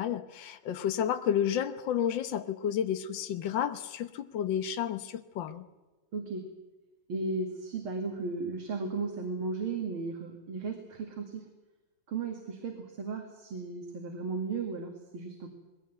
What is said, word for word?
Il faut savoir que le jeûne prolongé, ça peut causer des soucis graves, surtout pour des chats en surpoids, hein. OK. Et si par exemple le le chat recommence à me manger, mais il re il reste très craintif, comment est-ce que je fais pour savoir si ça va vraiment mieux ou alors si c'est juste un